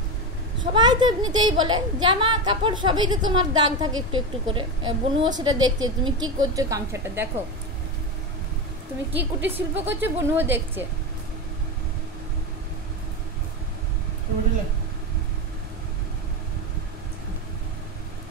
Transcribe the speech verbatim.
সবাই তো এমনিতেই বলে জামা কাপড় সবই তো তোমার দাগ থাকে একটু একটু করে। বনুও সেটা দেখছে তুমি কি করছো গামছাটা, দেখো তুমি কি কুটির শিল্প করছো, বনুও দেখছে।